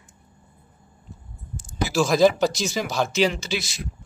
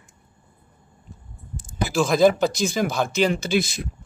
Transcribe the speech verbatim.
दो हज़ार पच्चीस में भारतीय अंतरिक्ष